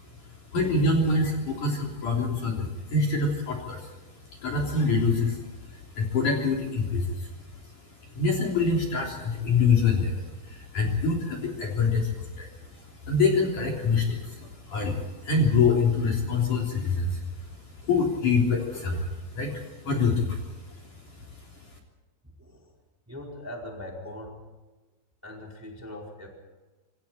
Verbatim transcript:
When young minds focus on problem solving instead of shortcuts, corruption reduces and productivity increases. Nation building starts at the individual level, and youth have the advantage of that. And they can correct mistakes early and grow into responsible citizens who lead by example. Right? What do you think? Youth are the backbone and the future of